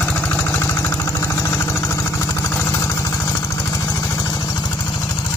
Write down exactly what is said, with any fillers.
(no speech)